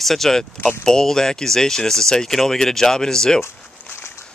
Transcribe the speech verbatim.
Such a, a bold accusation is to say you can only get a job in a zoo.